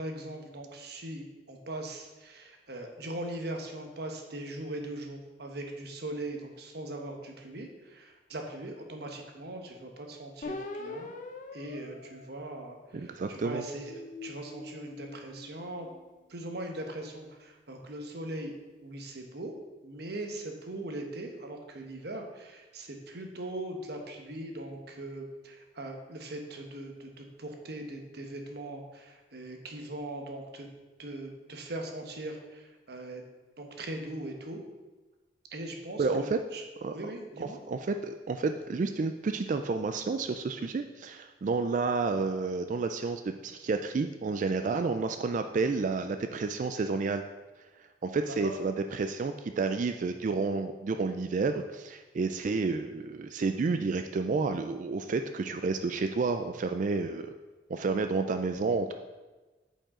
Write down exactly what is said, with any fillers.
par exemple, donc si on passe euh, durant l'hiver, si on passe des jours et des jours avec du soleil, donc sans avoir du pluie, de la pluie, automatiquement, tu ne vas pas te sentir bien et euh, tu vas, tu vas Exactement. essayer, tu vas sentir une dépression, plus ou moins une dépression. Donc le soleil, oui, c'est beau, mais c'est pour l'été, alors que l'hiver, c'est plutôt de la pluie. Donc euh, euh, le fait de, de- de porter des, des vêtements euh, qui vont donc te, te- te faire sentir euh, donc très doux et tout. Et je pense Ouais, que, en fait, je- euh, oui, oui, en, dis-moi. en fait, en fait, juste une petite information sur ce sujet. Dans la, euh, dans la science de psychiatrie en général, on a ce qu'on appelle la, la dépression saisonnière. En fait, c'est c'est la Ah, dépression qui t'arrive durant, durant l'hiver et c'est euh, c'est dû directement à le- au fait que tu restes chez toi, enfermé, euh, enfermé dans ta maison.